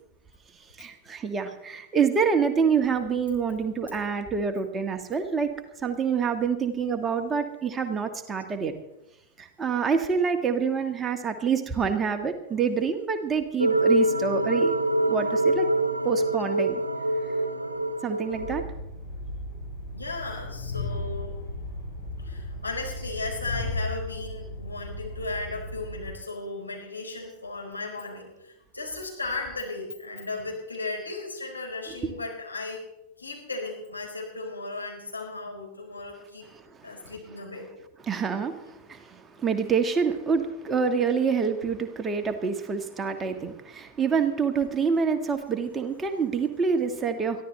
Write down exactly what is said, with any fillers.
Yeah. Is there anything you have been wanting to add to your routine as well? Like something you have been thinking about but you have not started yet? Uh, I feel like everyone has at least one habit. They dream, but they keep restore, re, what to say, like postponing something like that. Yeah, so honestly, yes, I have been wanting to add a few minutes so meditation for my morning just to start the day and uh, with clarity instead of rushing. But I keep telling myself tomorrow, and somehow tomorrow keep uh, sleeping away. Uh-huh. Meditation would uh, really help you to create a peaceful start, I think. Even two to three minutes of breathing can deeply reset your